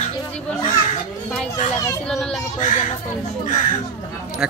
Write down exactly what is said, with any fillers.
জীবন ভাগ্য লেখা ছিল না লেখা পড়ে যেন করি